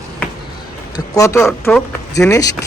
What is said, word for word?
তো কত টুক জিনিস